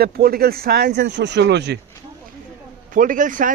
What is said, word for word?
Political science and sociology. Political science